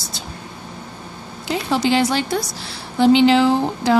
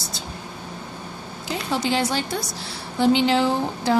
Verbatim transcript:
Okay, hope you guys like this. Let me know down